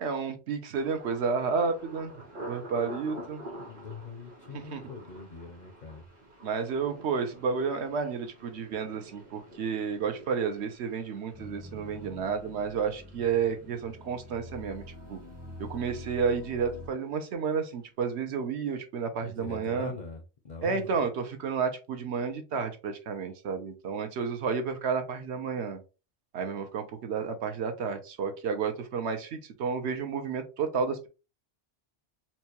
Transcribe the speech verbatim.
É um Pix ali, uma coisa rápida, dois palitos. Dois palitinhos, pô, doideira, né, cara? Mas eu, pô, esse bagulho é maneiro, tipo, de vendas, assim, porque, igual eu te falei, às vezes você vende muito, às vezes você não vende nada, mas eu acho que é questão de constância mesmo, tipo, eu comecei a ir direto faz uma semana, assim, tipo, às vezes eu ia, eu, tipo, ia na Vai parte da direto lá manhã. na, na É, loja? então, eu tô ficando lá, tipo, de manhã e de tarde, praticamente, sabe? Então, antes eu só ia pra ficar na parte da manhã, aí mesmo eu vou ficar um pouco da, na parte da tarde, só que agora eu tô ficando mais fixo, então eu vejo o movimento total das